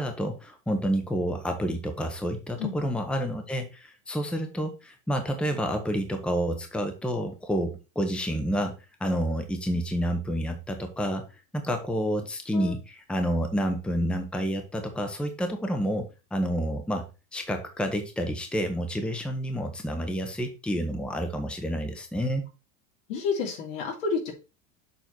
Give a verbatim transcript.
だと、ほんとにこうアプリとかそういったところうん。もあるので、そうすると、まあ、例えばアプリとかを使うと、こう、ご自身があの、いちにち何分やったとか、なんかこう月にあの、何分何回やったとか、そういったところもあの、ま、視覚化できたりして、モチベーションにも繋がりやすいっていうのもあるかもしれないですね。いいですね。アプリって